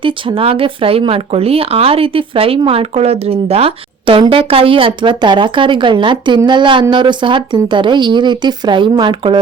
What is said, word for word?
ಚೆನ್ನಾಗಿ ಫ್ರೈ ಮಾಡ್ಕೊಳ್ಳಿ. ಆ ರೀತಿ ಫ್ರೈ ಮಾಡ್ಕೊಳ್ಳೋದ್ರಿಂದ ತೊಂಡೆಕಾಯಿ ಅಥವಾ ತರಕಾರಿಗಳನ್ನ ತಿನ್ನಲ್ಲ ಅನ್ನೋರು ಸಹ ತಿಂತಾರೆ. ಈ ರೀತಿ ಫ್ರೈ ಮಾಡ್ಕೊಳ್ಳೋದು